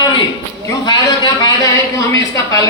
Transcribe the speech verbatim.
क्यों फायदा, क्या फायदा है, क्यों हमें इसका पालन